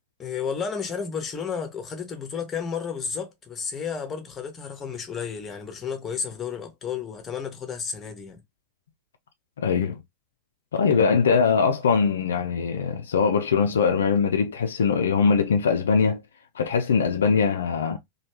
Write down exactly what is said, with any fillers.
إيه والله انا مش عارف برشلونة خدت البطولة كام مرة بالظبط، بس هي برضو خدتها رقم مش قليل يعني. برشلونة كويسة في دوري الابطال واتمنى تاخدها السنة دي يعني. ايوه. طيب انت اصلا يعني سواء برشلونه سواء ريال مدريد، تحس انه هم الاثنين في اسبانيا، فتحس ان اسبانيا